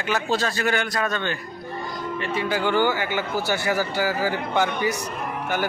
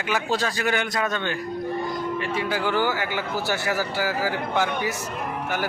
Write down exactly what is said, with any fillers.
এক লাখ পঁচাশি করে হলে ছাড়া যাবে। এই তিনটা গরু এক লাখ পঁচাশি হাজার টাকা করে পার পিস। তাহলে